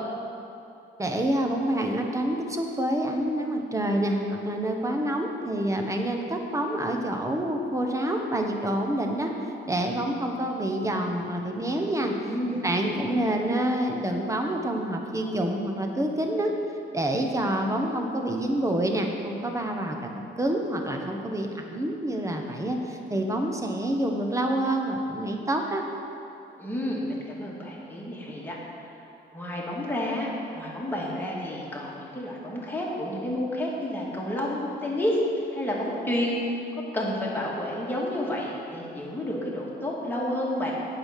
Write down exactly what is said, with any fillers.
Để, a, bóng bàn nó tránh tiếp xúc với ánh nắng mặt trời nè, hoặc là nơi quá nóng thì, à, bạn nên cất bóng ở chỗ khô ráo và nhiệt độ ổn định đó, để bóng không có bị giòn hoặc là bị méo nha. Bạn cũng nên á, đựng bóng ở trong hộp chuyên dụng hoặc là túi kính đó, để cho bóng không có bị dính bụi nè, không có va vào các vật cứng hoặc là không có bị ẩm như là vậy á, thì bóng sẽ dùng được lâu hơn và cũng nhảy tốt đó. Ừm, mình cảm ơn bạn, ý này hay đó. Ngoài bóng ra á, ngoài bóng bàn ra thì còn những cái loại bóng khác của những cái môn khác như là cầu lông, tennis hay là bóng chuyền, có cần phải bảo quản giống như vậy để giữ được cái độ tốt lâu hơn hông bạn?